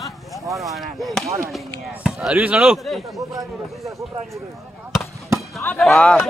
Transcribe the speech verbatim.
Aduh, selalu. Wah.